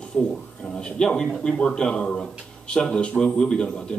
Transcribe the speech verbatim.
before. And I said, yeah, we, we worked out our uh, set list. We'll, we'll be done about then.